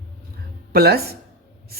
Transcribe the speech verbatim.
plus